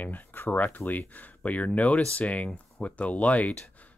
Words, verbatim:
correctly, but you're noticing with the light